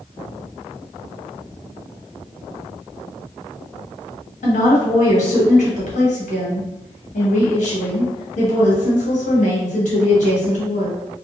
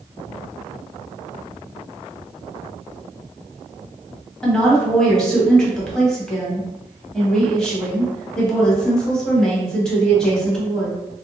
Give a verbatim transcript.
Not if warriors so entered the place again. In reissuing, they bore the senseless remains into the adjacent wood.